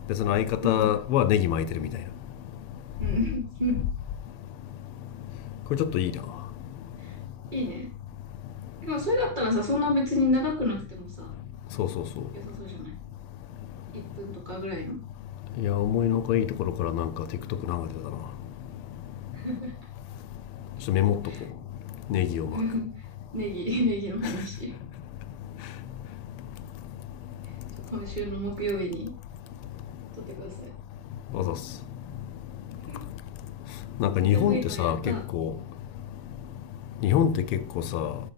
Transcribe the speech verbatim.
でその相方はネギ巻いてるみたいな、うん、これちょっといいな。いいね。でもそれだったらさ、そんな別に長くなくてもさ、そうそうそう、良さそうじゃない。いっぷんとかぐらいの。いや、思いのほかいいところからなんか TikTok 流れてたな。ちょっとメモっとこう。ネギを巻くネギ、ネギの話今週の木曜日に撮ってください。わざっす。なんか日本ってさ、結構日本って結構さ